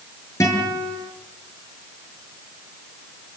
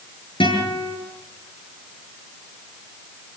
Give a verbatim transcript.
(no speech)